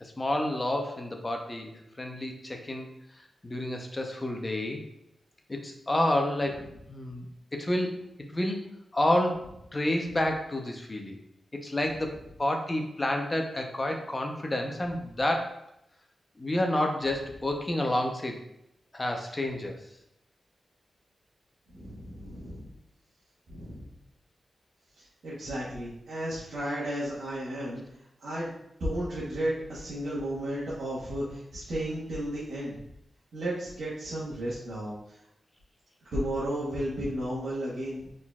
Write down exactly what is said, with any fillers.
A small laugh in the party, a friendly check-in during a stressful day. It's all like mm, it will it will all trace back to this feeling. It's like the party planted a quiet confidence, and that we are not just working alongside as strangers. Exactly. As tired as I am, I don't regret a single moment of uh, staying till the end. Let's get some rest now. Tomorrow will be normal again.